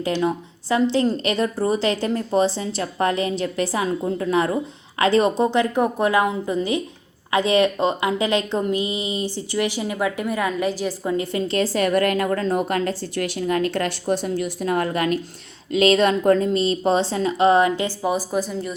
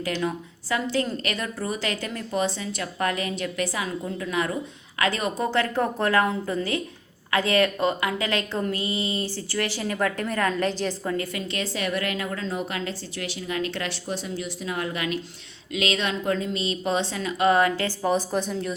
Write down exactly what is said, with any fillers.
ఉంటేనో something ఏదో truth అయితే మీ person చెప్పాలి అని చెప్పేసి అనుకుంటున్నారు. అది ఒక్కొక్కరికి ఒక్కోలా ఉంటుంది. అదే అంటే లైక్ మీ సిచ్యువేషన్ని బట్టి మీరు అనలైజ్ చేసుకోండి. ఇఫ్ ఇన్ కేస్ ఎవరైనా కూడా నో కాంటాక్ట్ సిచ్యువేషన్ కానీ క్రష్ కోసం చూస్తున్న వాళ్ళు కానీ, లేదు అనుకోండి మీ పర్సన్ అంటే స్పౌస్ కోసం చూ